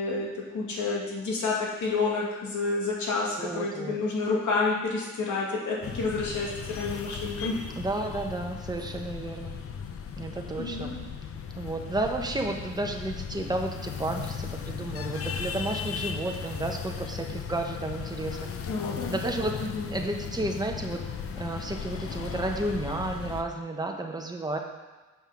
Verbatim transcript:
это куча, де десяток пелёнок за за час, который тебе Мгм. нужно руками перестирать. Опять-таки возвращаясь к стиральным машинкам. Да-да-да, совершенно верно. Это точно. Вот. Да, вообще, вот даже для детей, да, вот эти памперсы попридумывали, вот для для домашних животных, да, сколько всяких гаджетов интересных. А, Да даже вот э, мгм. для детей, знаете, вот э, всякие вот эти вот радионяни разные, да, там развивают.